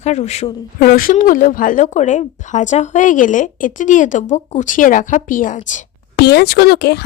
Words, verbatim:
রসুন রসুনগুলো ভালো করে ভাজা হয়ে গেলে এতে দিয়ে দেবো কুচিয়ে রাখা পেঁয়াজ পেঁয়াজগুলোকে